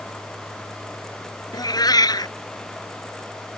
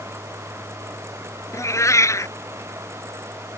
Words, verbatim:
(no speech)